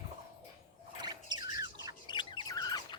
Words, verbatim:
(no speech)